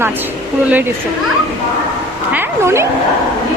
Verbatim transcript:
নাচ পুরো লেট এসছে। হ্যাঁ ননি